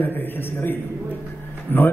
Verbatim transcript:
que dije el cigarrillo. No